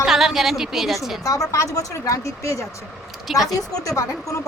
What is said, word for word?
Colour guarantee পেয়ে যাচ্ছেন, তাও আবার পাঁচ বছরের গ্যারান্টি পেয়ে যাচ্ছে। ঠিক আছে, ইউজ করতে পারেন, কোনো